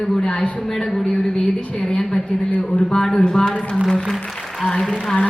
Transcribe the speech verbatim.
കൂടി ആയിഷുമ്മയുടെ കൂടി ഒരു വേദി ഷെയർ ചെയ്യാൻ പറ്റിയതിൽ ഒരുപാട് ഒരുപാട് സന്തോഷം. ഇവിടെ കാണാൻ